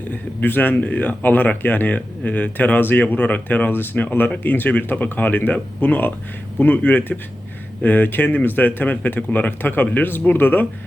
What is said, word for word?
düzen alarak, yani teraziye vurarak, terazisini alarak ince bir tabak halinde bunu bunu üretip kendimiz de temel petek olarak takabiliriz. Burada da